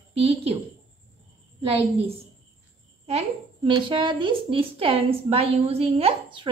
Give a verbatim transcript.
P Q like this and measure this distance by using a straight